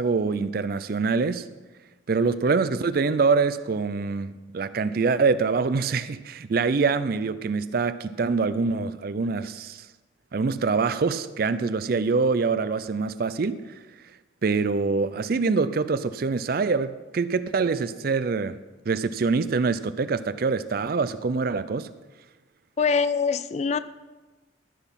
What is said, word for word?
o internacionales, pero los problemas que estoy teniendo ahora es con la cantidad de trabajo, no sé, la I A medio que me está quitando algunos, algunas, algunos trabajos que antes lo hacía yo y ahora lo hace más fácil, pero así viendo qué otras opciones hay, a ver, ¿qué, qué tal es ser recepcionista en una discoteca? ¿Hasta qué hora estabas o cómo era la cosa? Pues no